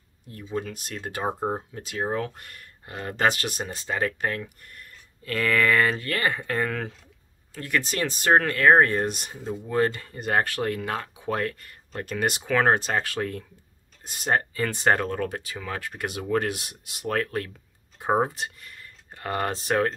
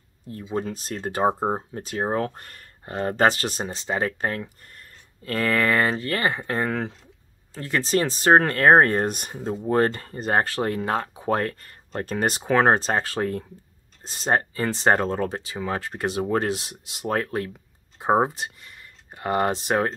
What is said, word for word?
you wouldn't see the darker material. Uh, that's just an aesthetic thing. And yeah, and you can see in certain areas the wood is actually not quite, like in this corner it's actually set inset a little bit too much because the wood is slightly curved. Uh, so